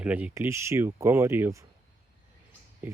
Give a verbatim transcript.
Глядіть, кліщів, комарів.